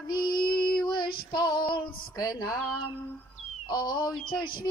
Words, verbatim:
Sprawiłeś Polskę nam, Ojcze Święty.